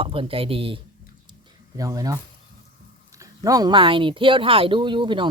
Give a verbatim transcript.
เพิ่นใจดีพี่น้องเอ้ยเนาะน้องไม้นี่เที่ยวถ่ายดูอยู่พี่น้อง